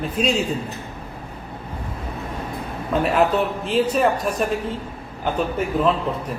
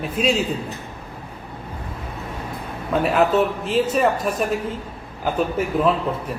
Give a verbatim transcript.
ফিরে দিতেন না, মানে আতর দিয়েছে আপনার সাথে কি আতরটাই গ্রহণ করতেন।